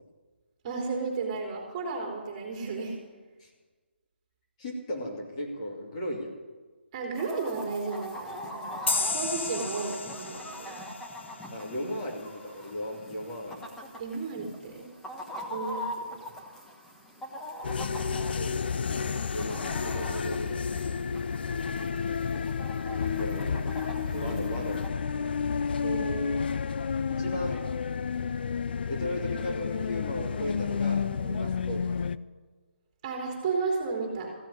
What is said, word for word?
あ、それ見てないわ。ホラーは見てないんだよね。ヒットマンとか結構グロいやん。あ、グロいのは大丈夫だから。恐怖心が多い。あ、夜回り見たこと夜回り。夜回りってこんなやつ。あ、ラストバスを見た。